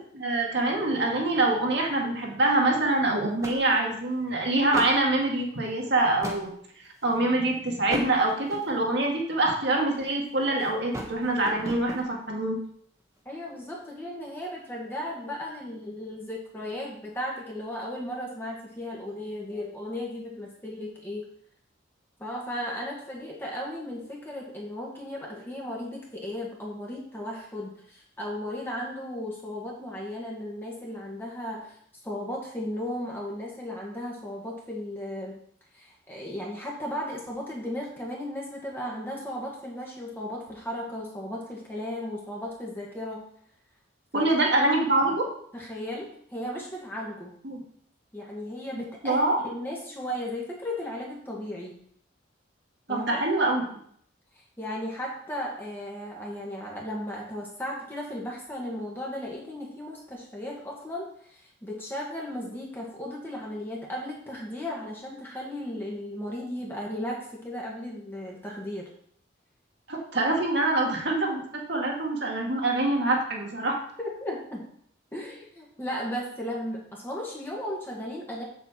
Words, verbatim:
آآ كمان الأغاني لو أغنية إحنا بنحبها مثلًا أو أغنية عايزين ليها معانا memory كويسة أو أو memory بتسعدنا أو كده، فالأغنية دي بتبقى اختيار مثالي في كل الأوقات وإحنا زعلانين وإحنا فرحانين. أيوه بالضبط، غير إن هي بترجّعِك بقى لل للذكريات بتاعتِك، اللي هو أول مرّة سمعتِ فيها الأغنية دي، الأغنية دي بتمثّل لِك إيه. ف فأنا اتفاجئت أوي من فكرة إن ممكن يبقى في مريض اكتئاب أو مريض توحُّد أو مريض عنده صعوبات معيّنة، من الناس اللي عندها صعوبات في النوم أو الناس اللي عندها صعوبات في ال يعني حتى بعد إصابات الدماغ كمان الناس بتبقى عندها صعوبات في المشي وصعوبات في الحركة وصعوبات في الكلام وصعوبات في الذاكرة. كل ده الأغاني بتعالجه؟ فتخيّلي! هي مش بتعالجه، إمم. يعني هي بتأهِّل آه. الناس شوية زي فكرة العلاج الطبيعي. طب ده حلو أوي. يعني حتى آآ يعني لمّا توسّعت كده في البحث عن الموضوع ده، لقيت إن في مستشفيات أصلًا بتشغّل مزيكا في أوضة العمليات قبل التخدير علشان تخلّي ال المريض يبقى relax كده قبل ال التخدير. طب تعرفي إن أنا لو دخلت المستشفى ولقيتهم مشغّلين أغاني أنا هاضحك بصراحة. لأ بس لم أصل هو مش بيبقوا مشغّلين أغاني